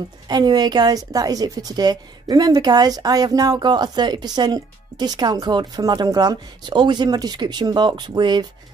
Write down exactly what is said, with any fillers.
Anyway guys, that is it for today. Remember guys, I have now got a thirty percent discount code for Madam Glam. It's always in my description box with